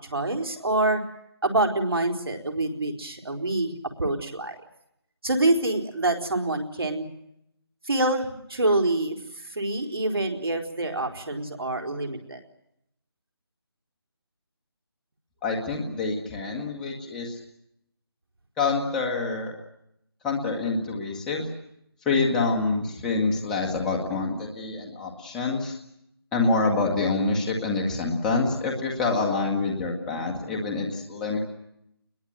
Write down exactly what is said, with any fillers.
choice or about the mindset with which uh, we approach life? So, do you think that someone can feel truly free even if their options are limited? I think they can, which is counter counterintuitive. Freedom seems less about quantity and options and more about the ownership and acceptance. If you feel aligned with your path, even it's limited,